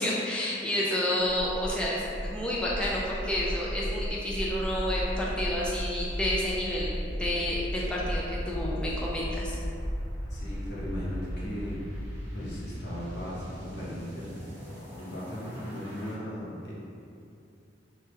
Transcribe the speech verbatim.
Y eso, o sea, es muy bacano porque eso es muy difícil uno ver un partido así de ese nivel de, del partido que tú me comentas. Sí, claro, imagínate que pues estaba el Barça contra el Inter. El Barça que campeón en la